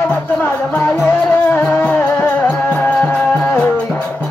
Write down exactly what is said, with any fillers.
माझ्या माये